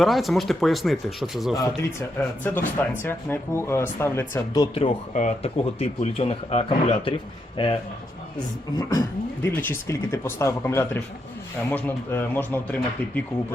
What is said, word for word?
Збирається, можете пояснити, що це за установка? Дивіться, це док-станція, на яку ставляться до трьох такого типу літіонних акумуляторів. Дивлячись, скільки ти поставив акумуляторів, можна, можна отримати пікову